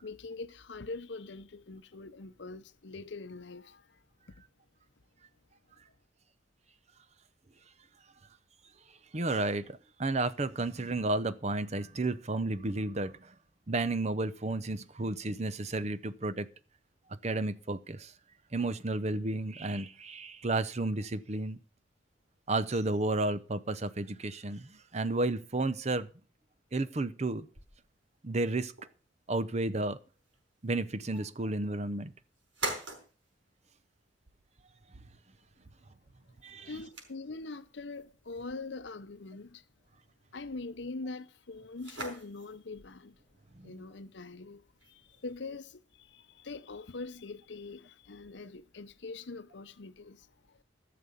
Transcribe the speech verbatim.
making it harder for them to control impulse later in life. You are right. And after considering all the points, I still firmly believe that banning mobile phones in schools is necessary to protect academic focus, emotional well being, and classroom discipline, also the overall purpose of education. And while phones are helpful too, their risk outweigh the benefits in the school environment. And even after all the argument, I maintain that phones should not be banned, you know, entirely because they offer safety and edu- educational opportunities.